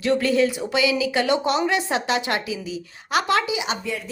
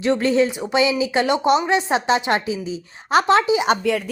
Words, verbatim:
జూబ్లీహిల్స్ ఉప ఎన్నికల్లో కాంగ్రెస్ సత్తా చాటింది. ఆ పార్టీ అభ్యర్థి